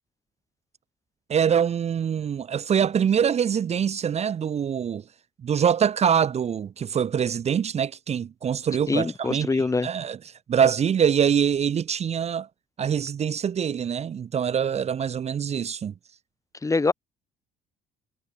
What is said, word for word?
Era um, foi a primeira residência, né, do, do J K, do, que foi o presidente, né, que quem construiu Sim, praticamente, construiu, né? né, Brasília, e aí ele tinha a residência dele, né? Então era, era mais ou menos isso. Que legal.